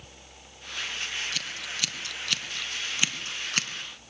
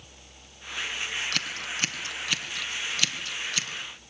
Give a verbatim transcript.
(no speech)